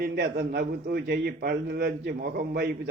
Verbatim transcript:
అతను నవ్వుతూ చెయ్యి పళ్ళ నుంచి ముఖం వైపు